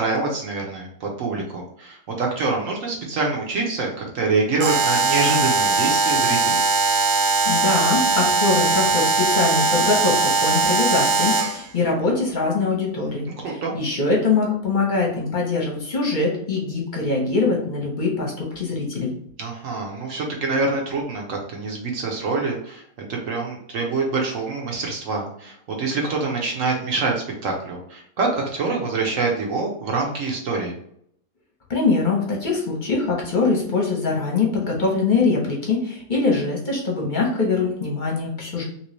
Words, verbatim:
подстраиваться, наверное, под публику. Вот актерам нужно специально учиться как-то реагировать на неожиданные действия зрителей. Да, актеры проходят специальную подготовку по импровизации и работе с разной аудиторией. Ну, круто. Еще это мог- помогает им поддерживать сюжет и гибко реагировать на любые поступки зрителей. Ага, ну все-таки, наверное, трудно как-то не сбиться с роли. Это прям требует большого мастерства. Вот если кто-то начинает мешать спектаклю, как актеры возвращают его в рамки истории? К примеру, в таких случаях актеры используют заранее подготовленные реплики или жесты, чтобы мягко вернуть внимание к сюжету.